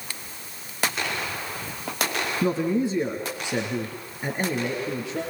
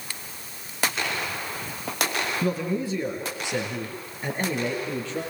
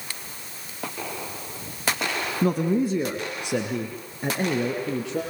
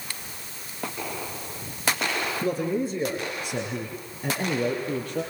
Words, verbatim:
Nothing easier, said he. At any rate, he would try.